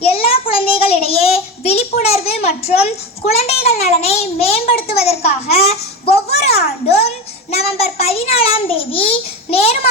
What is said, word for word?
எல்லா குழந்தைகளிடையே விழிப்புணர்வு மற்றும் குழந்தைகள் நலனை மேம்படுத்துவதற்காக ஒவ்வொரு ஆண்டும் நவம்பர் பதினாலாம் தேதி நேரு